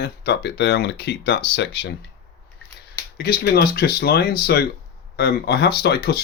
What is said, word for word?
that bit there, I'm going to keep that section. It gives me a nice crisp line, so um, I have started cutting